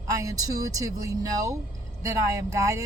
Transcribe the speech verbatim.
I intuitively know that I am guided